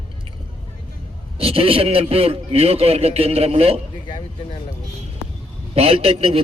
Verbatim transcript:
station Ghanpur నియోజకవర్గ కేంద్రంలో polytechnic